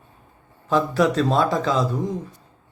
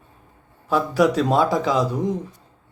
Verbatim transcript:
పద్ధతి మాట కాదు